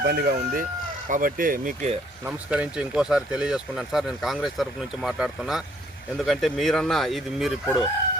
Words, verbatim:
ఇబ్బందిగా ఉంది కాబట్టి మీకు నమస్కరించి ఇంకోసారి తెలియజేసుకున్నాను సార్. నేను కాంగ్రెస్ తరఫు నుంచి మాట్లాడుతున్నా. ఎందుకంటే మీరన్నా ఇది మీరు ఇప్పుడు